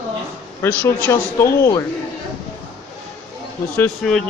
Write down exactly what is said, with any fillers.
Прийшов час столовий. Ось сьогодні